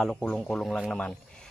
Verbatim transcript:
Halo kulong-kulong lang naman.